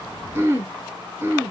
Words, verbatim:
Mm. Mm.